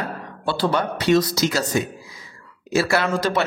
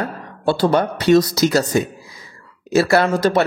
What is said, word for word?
অথবা ফিউজ ঠিক আছে। এর কারণ হতে পারে